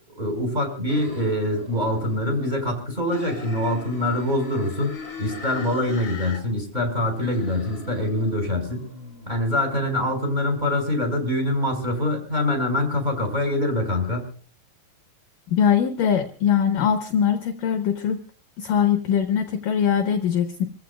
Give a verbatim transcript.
e, ufak bir e, bu altınların bize katkısı olacak. Şimdi o altınları bozdurursun. İster balayına gidersin, ister tatile gidersin, ister evini döşersin. Yani zaten hani altınların parasıyla da düğünün masrafı hemen hemen kafa kafaya gelir be kanka. Ya iyi de yani altınları tekrar götürüp sahiplerine tekrar iade edeceksin.